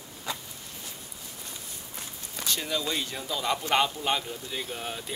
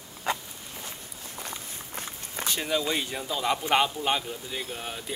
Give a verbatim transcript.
现在我已经到达布达布拉格的这个点。